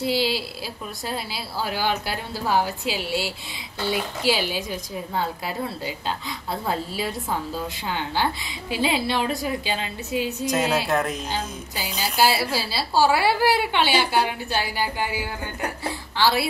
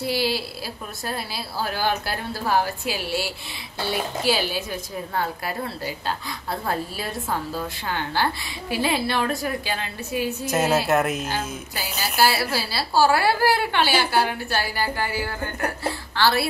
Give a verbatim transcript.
കുറിച്ച് അങ്ങനെ ഓരോ ആൾക്കാരും ഇത് ഭാവച്ചിയല്ലേ ലക്കിയല്ലേ ചോദിച്ചു വരുന്ന ആൾക്കാരും ഉണ്ട് കേട്ടോ. അത് വലിയൊരു സന്തോഷമാണ്. പിന്നെ എന്നോട് ചോദിക്കാറുണ്ട് ചേച്ചി ചൈനക്കാരി ചൈനക്കാരി പിന്നെ കുറെ പേര് കളിയാക്കാറുണ്ട് ചൈനക്കാരി പറഞ്ഞിട്ട്. അറിയ